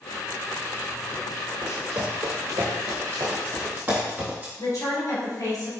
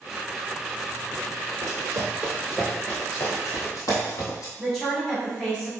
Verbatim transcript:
The turning of the face of